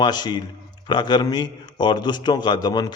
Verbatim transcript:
क्षमाशील, पराक्रमी और दुष्टों का दमन